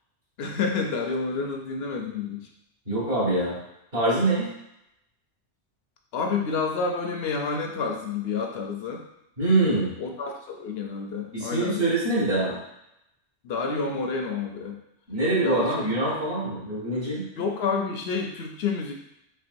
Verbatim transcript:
Derya Moreno'nu dinlemedin mi hiç? Yok abi ya. Tarzı ne? Abi biraz daha böyle meyhane tarzı gibi ya tarzı. Hmm. O tarz çalıyor genelde. İsmini Aynen. söylesene bir daha. Dario Moreno abi. Nereli bu Yanlış adam? Yunan falan mı? Yok, neci? Yok abi şey Türkçe müzik